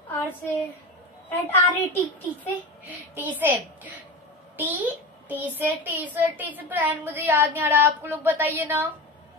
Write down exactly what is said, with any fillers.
Are से eight R A T T से T से टी टी से टी से टी से फ्रेंड मुझे याद नहीं आ रहा, आपको लोग बताइए ना।